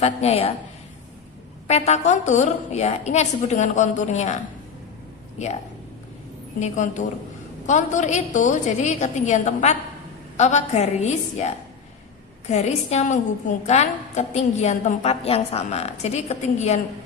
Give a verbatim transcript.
sifatnya ya. Peta kontur ya, ini disebut dengan konturnya. Ya. Ini kontur. Kontur itu jadi ketinggian tempat apa garis ya. Garisnya menghubungkan ketinggian tempat yang sama. Jadi ketinggian